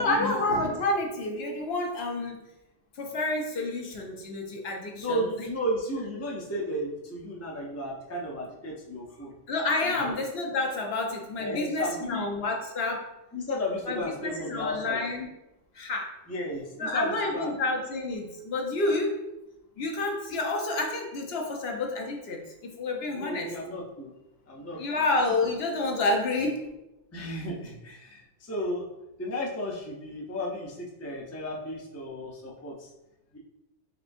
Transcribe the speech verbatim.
I don't have alternative. You're the one um preferring solutions, you know, to No, addictions. no, it's you. You know, you said uh, to you now that you are kind of addicted to your phone. No, I am. There's no doubt about it. My Uh, so business is now on WhatsApp. instead of you to My go and spend business is money outside, online. Ha. yes, No, instead I'm of you to not go even and doubting it. But you, you can't. You're also. I think the two of us are both addicted. If we're being no, me, honest, I'm not cool. I'm not you cool. are. You just don't want to agree. So the next one should be probably you seek the therapist or support.